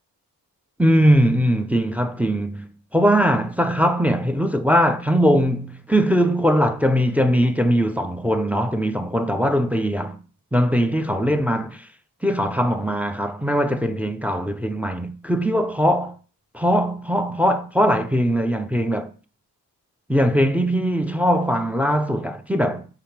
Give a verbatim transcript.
อืมอืมจริงครับจริงเพราะว่าสครับเนี่ยเห็นรู้สึกว่าทั้งวงคือคือคนหลักจะมีจะมีจะมีอยู่สองคนเนาะจะมีสองคนแต่ว่าดนตรีอ่ะดนตรีที่เขาเล่นมาที่เขาทำออกมาครับไม่ว่าจะเป็นเพลงเก่าหรือเพลงใหม่เนี่ยคือพี่ว่าเพราะเพราะเพราะเพราะเพราะหลายเพลงเลยอย่างเพลงแบบอย่างเพลงที่พี่ชอบฟังล่าสุดอะที่แบบ